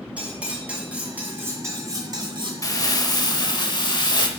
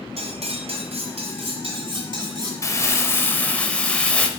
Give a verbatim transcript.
(no speech)